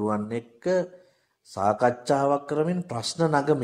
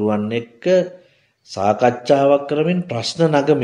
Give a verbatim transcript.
රුවන් එක්ක සාකච්ඡාවක් කරමින් ප්‍රශ්න නගමින්